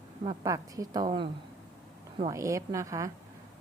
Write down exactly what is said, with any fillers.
มาปักที่ตรงหัว F นะคะ